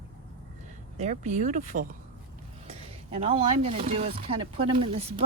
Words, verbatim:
They're beautiful. And all I'm going to do is kind of put them in this